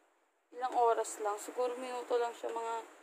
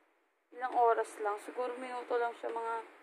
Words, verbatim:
ilang oras lang. Siguro minuto lang siya, mga